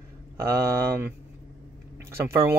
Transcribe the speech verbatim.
um, some firmware